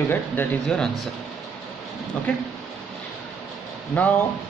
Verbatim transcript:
you get, that is your answer. Okay, now